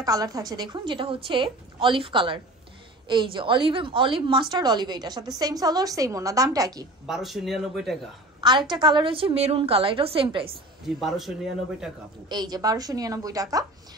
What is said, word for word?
Colour থাকছে দেখুন, যেটা হচ্ছে অলিভ কালার। এই যে অলিভ অলিভ মাস্টার্ড অলিভ, এটার সাথে সেম সালোয়ার সেম ওনা, দামটা কি? বারোশো নিরানব্বই টাকা। আরেকটা কালার রয়েছে মেরুন কালার, এটাও সেম প্রাইস জি, বারোশো নিরানব্বই টাকা আপু। এই যে বারোশো নিরানব্বই টাকা।